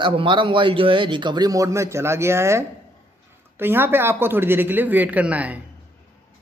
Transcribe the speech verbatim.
अब हमारा मोबाइल जो है रिकवरी मोड में चला गया है। तो यहाँ पे आपको थोड़ी देर के लिए वेट करना है।